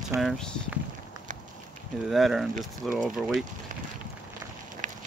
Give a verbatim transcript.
tires. Either that or I'm just a little overweight.